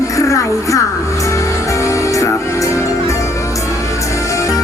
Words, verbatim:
ใครค่ะครับ